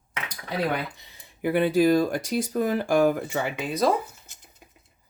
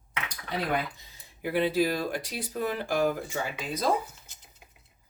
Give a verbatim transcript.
Anyway, you're going to do a teaspoon of dried basil.